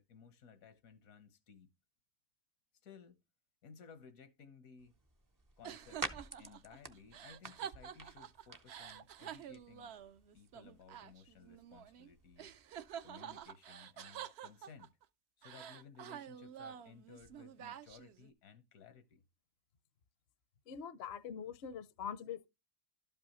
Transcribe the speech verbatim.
emotional attachment runs deep. Still, instead of rejecting the concept entirely, I think society should focus on I educating love the people smell of about ashes emotional in the morning. responsibility, communication, and consent so that living I relationships are love the entered smell with of ashes. maturity and clarity. You know that emotional responsibility